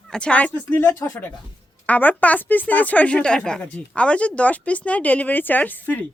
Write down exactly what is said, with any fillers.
আচ্ছা পাঁচ পিস নিলে ছশো টাকা, আবার পাঁচ পিস নিলে ছয়শো টাকা, আবার যদি দশ পিস নেয় ডেলিভারি চার্জ ফ্রি।